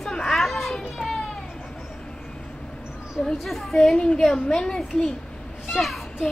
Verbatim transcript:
Some action. So he's just standing there menacingly, just